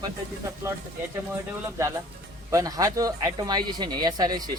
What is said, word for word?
पद्धतीचा प्लॉट याच्यामुळे डेव्हलप झाला. पण हा जो ॲटोमायझेशन आहे एस आर एस